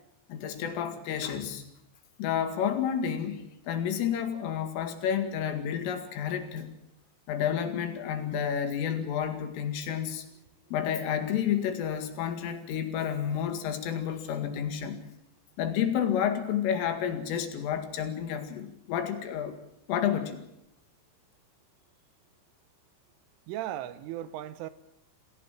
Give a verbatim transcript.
and the step of caches. The formatting, the missing of uh, first time there are build of character, the development and the real world to tensions. But I agree with that uh, spontaneous, deeper and more sustainable from the tension. The deeper what could be happen, just what jumping of you. What you, uh, what about you? Yeah, your points are